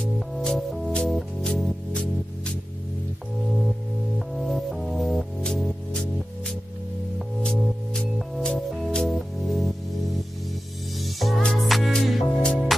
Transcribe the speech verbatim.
(no speech)